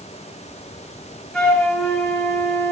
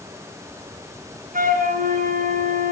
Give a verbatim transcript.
(no speech)